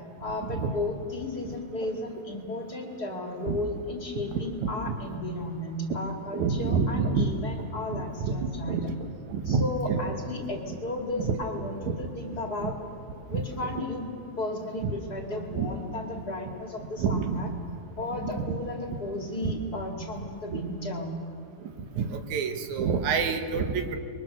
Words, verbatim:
Uh, but both these season plays an important uh, role in shaping our environment, our culture, and even our lifestyle, right? So, as we explore this, I want you to think about which one you personally prefer, the warmth and the brightness of the summer, or the cool and the cozy uh, charm of the winter. Okay, so I totally